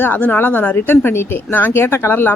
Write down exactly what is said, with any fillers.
அதனால அதை நான் ரிட்டர்ன் பண்ணிட்டேன். நான் கேட்ட கலரில்